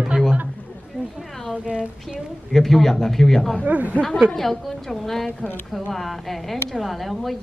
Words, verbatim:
飄啊！我嘅飄，你嘅飄日啊，飄日啊！啱啱有觀眾咧，佢佢話誒 Angela， 你可唔可以